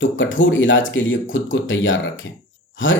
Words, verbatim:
तो कठोर इलाज के लिए खुद को तैयार रखें। हर